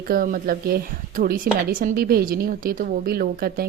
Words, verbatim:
एक मतलब कि थोड़ी सी मेडिसिन भी भेजनी होती है तो वो भी लोग कहते हैं